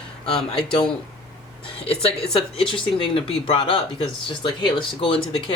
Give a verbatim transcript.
Um, I don't, it's like, it's an interesting thing to be brought up because it's just like, hey, let's go into the